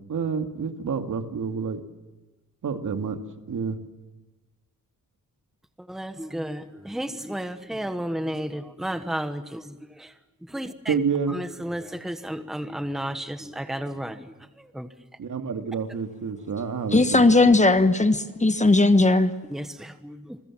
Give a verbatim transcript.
Well, just about roughly over like, about that much, yeah. Well, that's good. Hey, Swift. Hey, Illuminated. My apologies. Please take yeah. over, Miss Alyssa, because I'm, I'm, I'm nauseous. I got to run. Yeah, I'm about to get off here, too. So I'll eat some ginger. Drink, eat some ginger. Yes, ma'am.